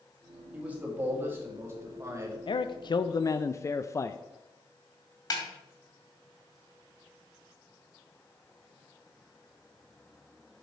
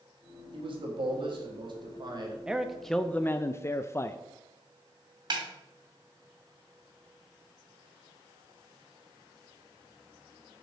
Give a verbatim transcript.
He was the boldest and most defiant. Eric killed the man in fair fight.